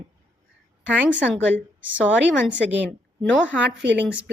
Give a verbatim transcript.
Thanks, uncle. Sorry once again. No hard feelings, please.